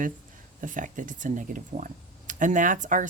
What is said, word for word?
with the fact that it's a negative one. And that's our